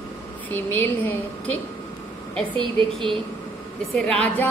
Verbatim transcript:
Female है, ठीक। ऐसे ही देखिए, जैसे राजा